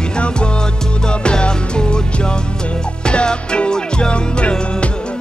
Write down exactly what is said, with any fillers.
We now go to the Blackwood jungle, Blackwood jungle.